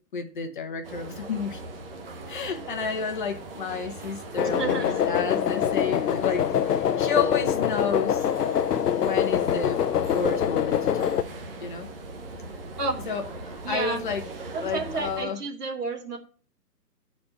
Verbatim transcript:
with the director of the movie. And I was like, my sister always has the same, like, she always knows when is the worst moment to talk, you know? Oh, So I was yeah. like, like, Sometimes I, I uh, choose the worst